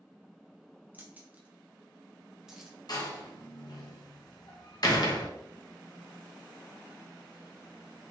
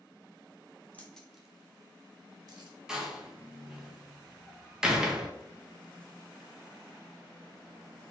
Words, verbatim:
(no speech)